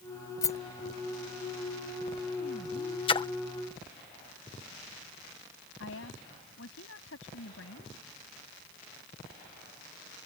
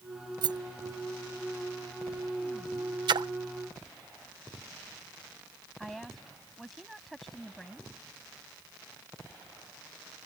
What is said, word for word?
I asked, was he not touched in the brain?